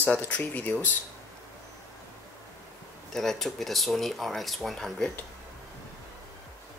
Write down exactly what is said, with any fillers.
These are the three videos that I took with the Sony R X one hundred.